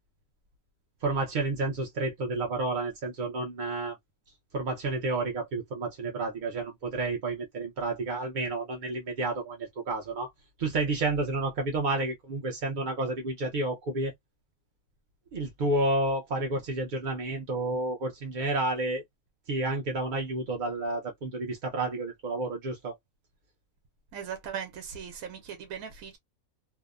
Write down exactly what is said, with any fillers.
formazione in senso stretto della parola, nel senso non eh, formazione teorica più che formazione pratica, cioè non potrei poi mettere in pratica, almeno non nell'immediato come nel tuo caso, no? Tu stai dicendo, se non ho capito male, che comunque essendo una cosa di cui già ti occupi, il tuo fare corsi di aggiornamento o corsi in generale ti anche dà un aiuto dal, dal punto di vista pratico del tuo lavoro, giusto? Esattamente, sì, se mi chiedi benefici